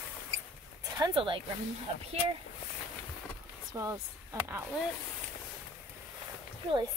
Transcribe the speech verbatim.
tons of legroom up here, as well as an outlet. It's really